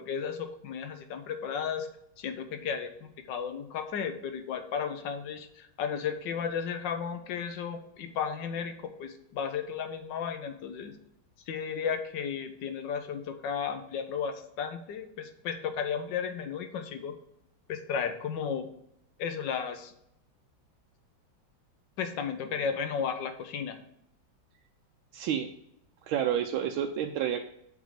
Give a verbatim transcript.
hamburguesas o comidas así tan preparadas, siento que quedaría complicado en un café, pero igual para un sándwich, a no ser que vaya a ser jamón, queso y pan genérico, pues va a ser la misma vaina, entonces sí diría que tienes razón, toca ampliarlo bastante, pues, pues tocaría ampliar el menú y consigo pues traer como eso, las, pues también tocaría renovar la cocina. Sí, claro, eso, eso entraría